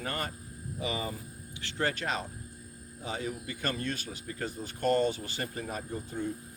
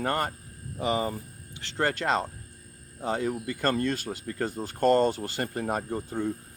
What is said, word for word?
not um, stretch out, uh, it will become useless because those coils will simply not go through